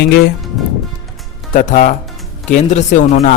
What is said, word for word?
तथा केंद्र से उन्होंने